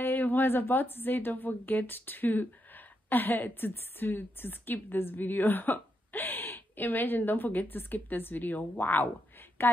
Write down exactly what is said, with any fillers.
I was about to say don't forget to uh, to, to to skip this video. Imagine, don't forget to skip this video. Wow, guys.